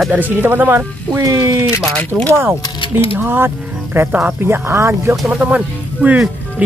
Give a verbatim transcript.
ada di sini teman-teman. Wih, mantul, wow. Lihat, kereta apinya anjlok teman-teman. Wih,